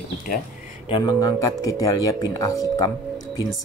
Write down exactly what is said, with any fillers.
kuda dan mengangkat Gedalia bin Ahikam bin